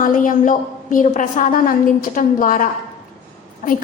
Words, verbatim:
ఆలయంలో మీరు ప్రసాదాన్ని అందించటం ద్వారా